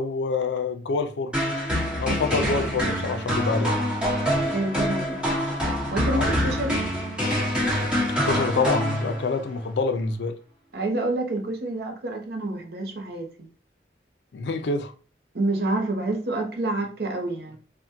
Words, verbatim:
وجوه الفرن. انا بفضل جوه الفرن بصراحه عشان بيبقى الكشري طبعا من الاكلات المفضله بالنسبه لي. عايزه اقول لك الكشري ده اكتر اكله انا ما بحبهاش في حياتي. ليه كده؟ مش عارفه، بحسه اكله عكه قوي يعني.